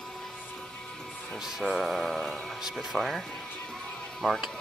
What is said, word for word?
There's uh, Spitfire. Mark